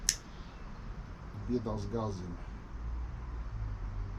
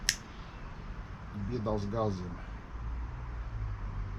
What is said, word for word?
Bieda z gazem.